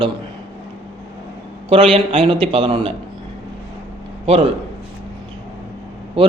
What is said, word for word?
குறள் எண் ஐநூற்றி பதினொன்று. பொருள்: ஒரு